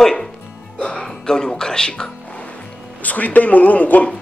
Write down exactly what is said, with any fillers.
we gabanya ubukarashika uskuri daimon uri umugome